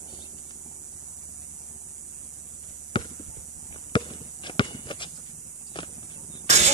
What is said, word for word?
(no speech)